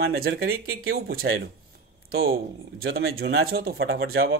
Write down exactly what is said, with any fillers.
નજર કરીએ કે કેવું પૂછાયેલું। તો જો તમે જૂના છો તો ફટાફટ જવાબ